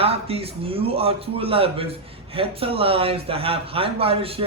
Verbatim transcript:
These new R two elevens head to lines that have high ridership